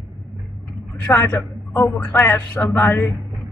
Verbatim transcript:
try to overclass somebody